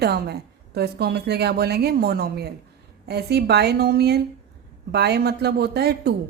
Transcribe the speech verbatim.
Term है, तो इसको हम इसलिए क्या बोलेंगे, मोनोमियल। ऐसी बायनोमियल, बाय मतलब होता है टू,